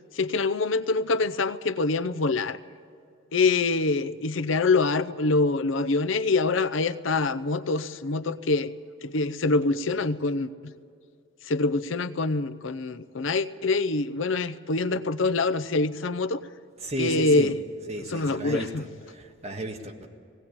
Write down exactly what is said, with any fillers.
si es que en algún momento nunca pensamos que podíamos volar, eh, y se crearon los, los, los aviones y ahora hay hasta motos, motos que, que se propulsionan con se propulsionan con, con, con aire y bueno, es, podían andar por todos lados, no sé si has visto esas motos. Sí, sí, sí, sí, son sí, una locura. Las he visto. Las he visto.